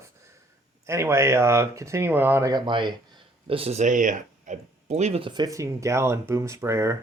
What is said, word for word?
Anyway, uh, continuing on, I got my, this is a, I believe it's a fifteen gallon boom sprayer.